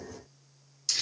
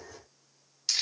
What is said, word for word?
(no speech)